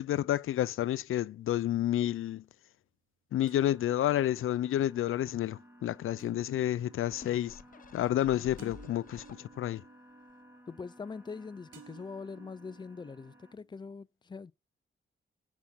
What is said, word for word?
verdad que gastaron es que dos mil millones de dólares o dos millones de dólares en el, la creación de ese G T A seis. La verdad no sé, pero como que escuché por ahí. Supuestamente dicen que eso va a valer más de cien dólares. ¿Usted cree que eso sea